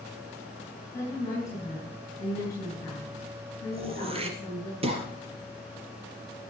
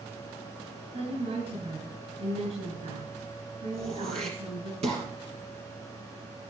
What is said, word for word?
Let him write to her and mention the fact, bringing out some difference.